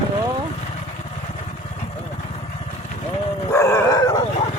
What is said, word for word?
So, oh. Oh.